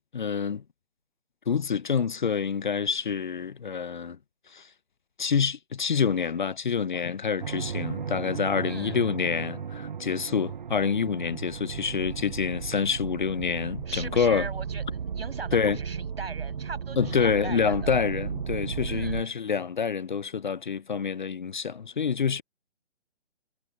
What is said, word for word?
嗯，独子政策应该是呃七十七九年吧，七九年开始执行，大概在二零一六年结束，二零一五年结束，其实接近三十五六年，整个是不是？我觉得影响的不对。只是一代人，差不多呃，就是两对，两代人了。代人，对，确实应该嗯。是两代人都受到这一方面的影响，所以就是。